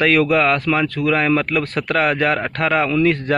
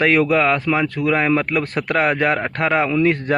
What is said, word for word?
तय होगा। आसमान छू रहा है मतलब सत्रह हजार, अठारह, उन्नीस हजार